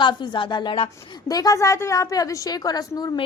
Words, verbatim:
काफ़ी ज़्यादा लड़ा। देखा जाए तो यहाँ पे अभिषेक और अशनूर